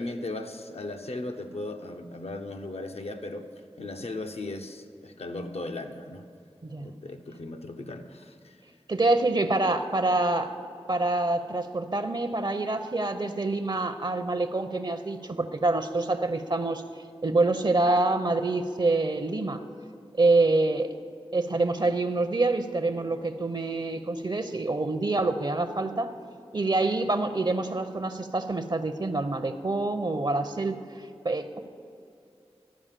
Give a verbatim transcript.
También te vas a la selva, te puedo hablar de unos lugares allá, pero en la selva sí es, es calor todo el año, ¿no? Ya. El clima tropical. ¿Qué te voy a decir yo? Para, para, para transportarme, para ir hacia desde Lima al malecón que me has dicho, porque claro, nosotros aterrizamos, el vuelo será Madrid-Lima. Eh, estaremos allí unos días, visitaremos lo que tú me consideres, o un día o lo que haga falta. Y de ahí vamos, iremos a las zonas estas que me estás diciendo, al malecón o a la selva.